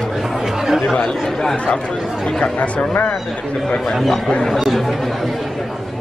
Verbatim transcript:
Di Bali tingkat nasional